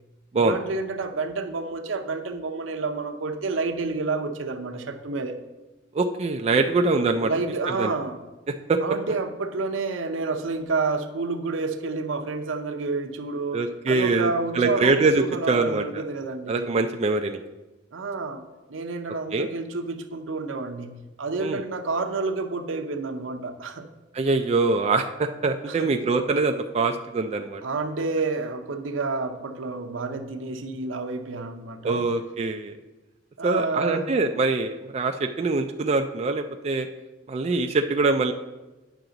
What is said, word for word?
బావుంది. దాంట్లో ఏంటంటే, ఆ బెన్ టెన్ బొమ్మొచ్చి, ఆ బెన్ టెన్ బొమ్మని ఇలా మనం కొడితే లైట్ ఎలిగేలాగా వచ్చేదన్నమాట షర్ట్ మీదే. ఓకే. లైట్ గూడా ఉందన్నమాట లైట్ ఆ! ఫీచర్ దానికి. అంటే అప్పట్లోనే నేనసలు ఇంకా స్కూలుకి గూడా యేసుకెళ్ళి మా ఫ్రెండ్స్ అందరికి చూడు ఓకే. అదొక చాలా ఉత్సాహం, గ్రేట్‌గా కుతూహలం చూపించావన్నమాట. ఉంటుంది గదండీ! అదొక మంచి మెమరీ నీకు. ఆ! నేనేంటంటే ఓకే. అందరికెళ్ళి చూపించుకుంటూ ఉండేవాడిని. హ్మ్. అదేంటంటే నాకు ఆరు నెలలకే పొట్టయిపోయిందన్నమాట. అయ్యయ్యో! అంటే మీ గ్రోత్ అనేది అంత ఫాస్ట్‌గా ఉందన్నమాట. ఆ! అంటే కొద్దిగా అప్పట్లో బానే తినేసి లావైపోయానన్నమాట. ఓకే. సో, అదంటే ఆ! మరి, మరి ఆ షర్ట్‌ని ఉంచుకుందాం అనుకున్నావా? లేకపోతే మళ్ళీ ఈ షర్ట్ గూడా మళ్ళీ